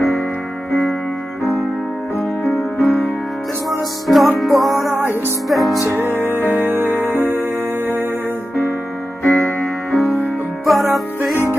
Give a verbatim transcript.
This was not what I expected, but I think